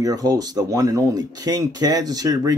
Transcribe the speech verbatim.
Your host, the one and only King Kansas, here to bring